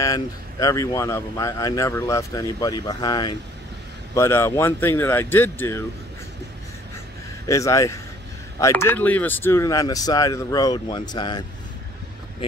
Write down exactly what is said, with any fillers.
and every one of them. I, I never left anybody behind. But uh, one thing that I did do is I, I did leave a student on the side of the road one time.